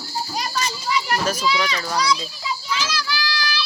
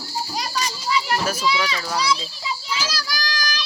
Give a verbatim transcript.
બધા છોકરો ચડવા માંડે.